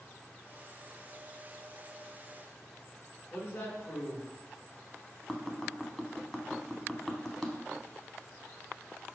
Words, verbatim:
What does that prove?